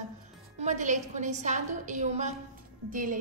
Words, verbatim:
uma de leite condensado e uma de leite